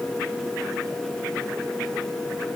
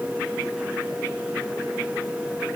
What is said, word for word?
(no speech)